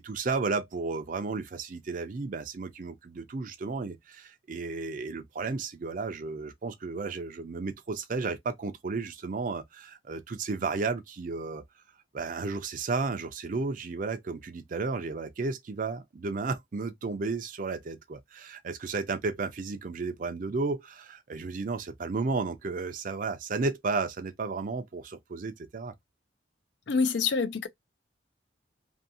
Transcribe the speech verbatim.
Tout ça, voilà, pour, heu, vraiment lui faciliter la vie, bah, c'est moi qui m'occupe de tout justement et et et le problème, c'est que, voilà, je je pense que, voilà, je je me mets trop de stress, j'arrive pas à contrôler justement, heu heu, toutes ces variables qui, heu, bah, un jour c'est ça, un jour c'est l'autre. J'ai dit, voilà, comme tu dis tout à l'heure, j'ai dit: «Voilà, qu'est-ce qui va demain me tomber sur la tête, quoi? Est-ce que ça va être un pépin physique comme j'ai des problèmes de dos?» Et je me dis: «Non, c'est pas le moment», donc heu, ça, voilà, ça n'aide pas ça n'aide pas vraiment pour se reposer et cetera. Oui, c'est sûr et puis co